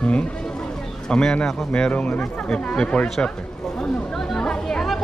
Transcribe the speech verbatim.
Hmm? Mamaya na ako, merong ano, may, may pork chop eh.